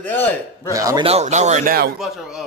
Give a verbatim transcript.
Do it. Bro, yeah, I mean, not, not right now.